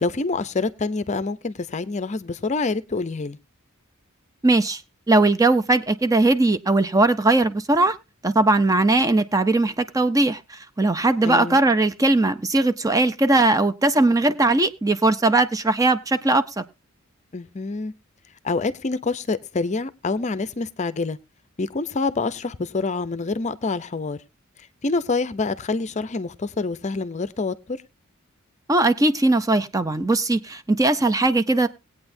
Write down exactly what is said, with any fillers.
لو في مؤشرات تانية بقى ممكن تساعدني ألاحظ بسرعة يا ريت تقوليها لي. ماشي، لو الجو فجأة كده هدي أو الحوار اتغير بسرعة ده طبعا معناه إن التعبير محتاج توضيح. ولو حد بقى أيوه. كرر الكلمة بصيغة سؤال كده أو ابتسم من غير تعليق دي فرصة بقى تشرحيها بشكل أبسط. اهم. أوقات في نقاش س سريع أو مع ناس مستعجلة، بيكون صعب أشرح بسرعة من غير ما أقطع الحوار. في نصايح بقى تخلّي شرحي مختصر وسهل من غير توتر؟ آه أكيد في نصايح طبعا. بصي انتي أسهل حاجة كده